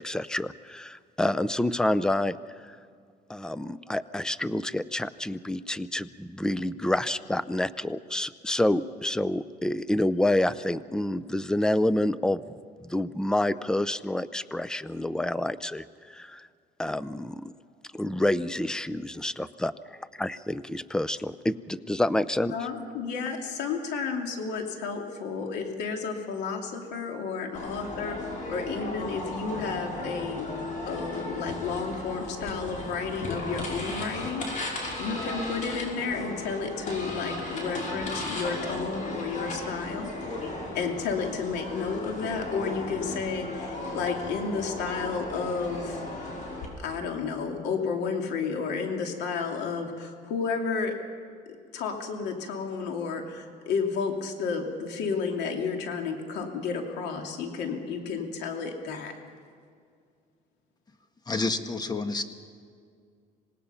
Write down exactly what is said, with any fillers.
et cetera. Uh, and sometimes I, um, I, I struggle to get ChatGPT to really grasp that nettle. So, so in a way, I think mm, there's an element of the, my personal expression and the way I like to um, raise issues and stuff that I think is personal. It, does that make sense? Um, yeah, sometimes what's helpful, if there's a philosopher or an author, or even if you have a, a like long form style of writing of your own writing, you can put it in there and tell it to like reference your tone or your style and tell it to make note of that. Or you can say, like, in the style of, I don't know, Oprah Winfrey, or in the style of whoever talks in the tone or evokes the feeling that you're trying to come, get across. You can you can tell it that. I just also want to